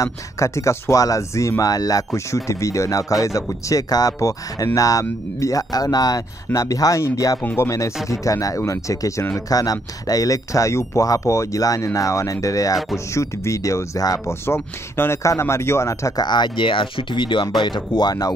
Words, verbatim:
katika swala zima la kushuti video na wakaweza kucheka hapo na na, na behind hapo ngoma inayosikika na unachekesha, inaonekana director yupo hapo jirani na wanaendelea kushoot videos hapo. So inaonekana Mario anataka aje ashoot video ambayo itakuwa na